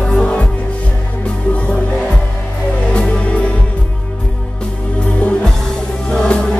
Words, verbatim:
(no speech)